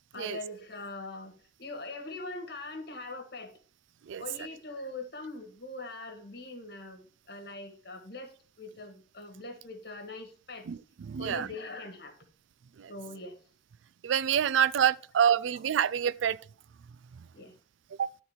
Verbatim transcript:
Yes. Others, uh, you everyone can't have a pet. Yes, Only Sakshi. to some who are being uh, uh, like uh, blessed with a uh, blessed with uh, nice pets. Only Yeah. they can have. So Yes. yes, Even we have not thought uh, we'll be having a pet. yes.